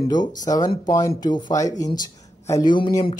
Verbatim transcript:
into seven point two five inch aluminum